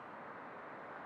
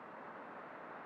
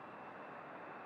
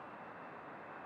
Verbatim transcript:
(no speech)